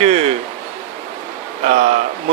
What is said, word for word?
ชื่อ